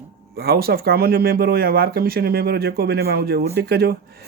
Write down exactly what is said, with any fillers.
House of common जो member हो या वार कमीशन जो मेंबर हो, जेको बि हिन मां हुजे उहो टिक कजो।